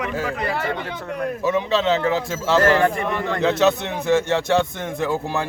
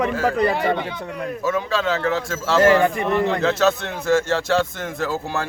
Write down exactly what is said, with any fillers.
ono muganda wange yakyasinze yakyasinze okumanya